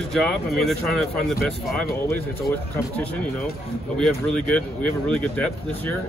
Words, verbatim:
Job. I mean, they're trying to find the best five always. It's always competition, you know. But we have really good. We have a really good depth this year.